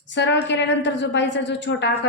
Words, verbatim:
सरळ केल्यानंतर जो बाईचा जो छोटा आकार